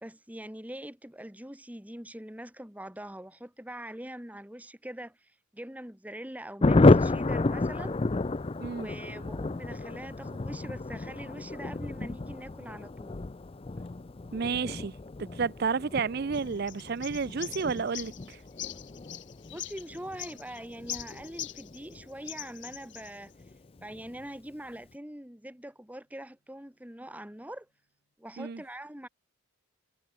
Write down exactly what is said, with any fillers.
بس يعني لاقي بتبقى الجوسي دي مش اللي ماسكة في بعضها، واحط بقى عليها من على الوش كده جبنة موتزاريلا او ميكس شيدر مثلا، امم و- واقوم مدخلاها تاخد وش، بس اخلي الوش ده قبل ما نيجي ناكل على طول. ماشي. بت- بتعرفي تعملي البشاميل الجوسي ولا اقولك؟ بصي مش هو هيبقى يعني هقلل في الدقيق شوية، عما انا ب... ب... يعني انا هجيب معلقتين زبدة كبار كده احطهم في النار على النار، واحط امم معاهم